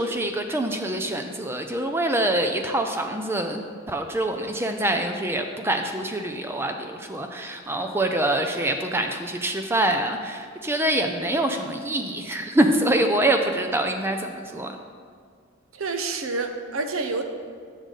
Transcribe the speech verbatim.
都是一个正确的选择，就是为了一套房子，导致我们现在就是也不敢出去旅游啊，比如说，呃，或者是也不敢出去吃饭啊，觉得也没有什么意义，所以我也不知道应该怎么做。确实，而且有